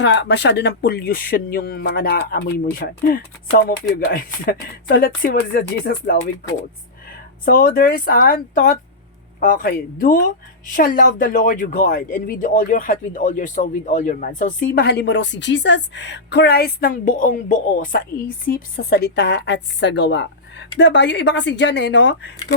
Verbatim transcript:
masyado ng pollution yung mga naamoy mo yan. Some of you guys. So, let's see what is the Jesus loving quotes. So, there is an thought. Okay, do shall love the Lord your God, and with all your heart, with all your soul, with all your mind. So, si mahalin mo raw si Jesus Christ ng buong buo, sa isip, sa salita, at sa gawa. Diba? Yung iba kasi dyan eh, no?